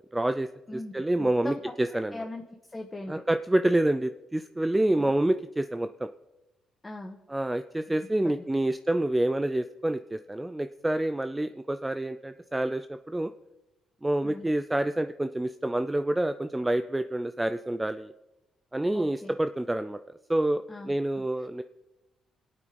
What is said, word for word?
Draw చేసి హ్మ్. తీసుకెళ్ళి మా మొత్తం ఖర్చు మమ్మీకిచ్చేసానన్నమాట. పెట్టేయాలని ఫిక్స్ ఆ! అయిపోయిండ్రు. ఖర్చు పెట్టలేదండి. తీసుకువెళ్ళి మా మమ్మీకిచ్చేసా మొత్తం. ఆ! ఆ! ఇచ్చేసేసి సూపర్. నీకు నీ ఇష్టం నువ్వేమైనా జేసుకో అని ఇచ్చేసాను. నెక్స్ట్ సారి మళ్ళీ ఇంకోసారి ఏంటంటే సాలరీ వచ్చినప్పుడు మా హ్మ్. మమ్మీకి శారీస్ అంటే కొంచెం ఇష్టం. అందులో గూడా కొంచెం లైట్ వెయిట్ ఉండే శారీస్ ఉండాలి అని ఓకే. ఇష్టపడుతుంటారనమాట. సో, నేను ఆహా!